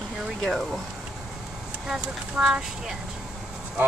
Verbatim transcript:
Here we go. It hasn't flashed yet.